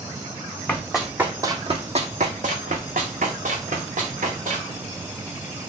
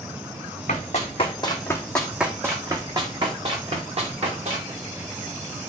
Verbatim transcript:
(no speech)